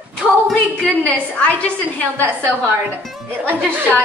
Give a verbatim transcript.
Holy goodness, I just inhaled that so hard. It like just shot